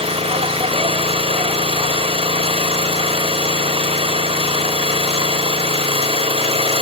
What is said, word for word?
(no speech)